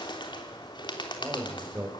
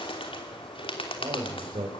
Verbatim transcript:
Oh, so